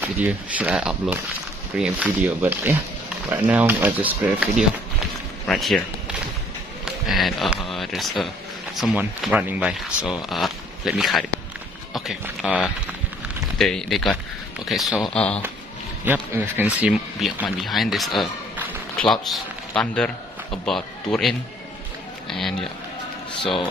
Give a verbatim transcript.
video should I upload? Create video, but yeah, right now I just create a video right here, and uh, there's uh, someone running by, so uh, let me cut it. Okay, uh, they they got okay. So uh, yep, you can see my behind this uh clouds, thunder, about to rain, and yeah, so